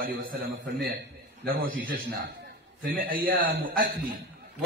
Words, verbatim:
عليه وسلم فرمي لروجي ججنا فرمي أيام أكلي